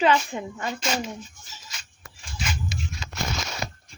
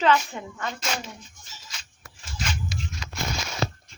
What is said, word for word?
একটু আছেন, আর কেউ নেই।